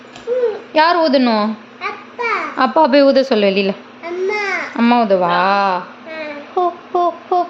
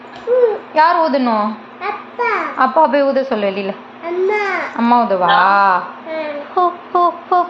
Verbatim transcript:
யார் ஊதணும்? அப்பா போய் ஊத சொல்ல வெளியில. அம்மா ஊதவா? ஹோ ஹோ ஹோ